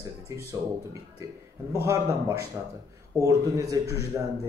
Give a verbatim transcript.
Strateji oldu, bitti. Yəni, bu hardan başladı? Ordu necə gücləndi?